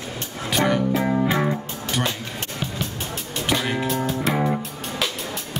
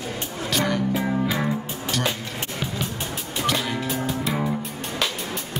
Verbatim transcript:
Drink, drink, drink.